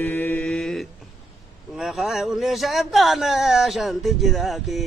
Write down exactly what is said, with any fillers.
मैं खाए उन्हें सब का मैं शांति जिदा की